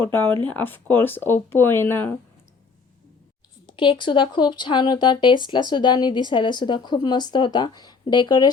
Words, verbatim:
Photo आवडले. Of course Oppo आहे ना. केकसुद्धा खूप छान होता, टेस्टलासुद्धा आणि दिसायलासुद्धा खूप मस्त होता. डेकोरेशन